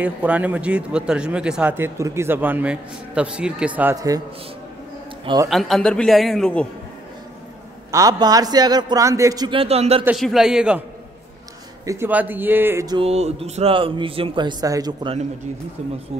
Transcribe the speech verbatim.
कुरान मजीद व तर्जुमे के साथ है, तुर्की ज़बान में तफसीर के साथ है। और अं, अंदर भी ले आइए इन लोगों। आप बाहर से अगर कुरान देख चुके हैं तो अंदर तशरीफ़ लाइएगा। इसके बाद ये जो दूसरा म्यूज़ियम का हिस्सा है जो कुरान मजीद ही से मंसूब